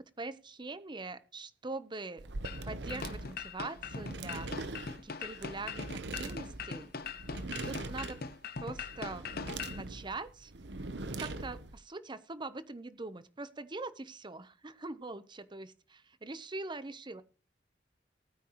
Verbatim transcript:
У тебя есть хемия, чтобы поддерживать мотивацию для каких-то регулярных активностей. Тут надо просто начать, как-то, по сути, особо об этом не думать. Просто делать и всё, молча. То есть решила решила.